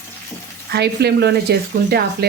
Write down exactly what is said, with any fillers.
high ఫ్లేమ్లోనే చేసుకుంటే ఆ ఫ్లేమ్